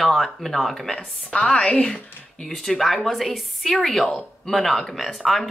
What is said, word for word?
not monogamous. I used to, I was a serial monogamist. I'm